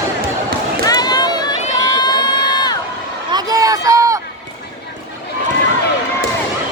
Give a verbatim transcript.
আগে আসো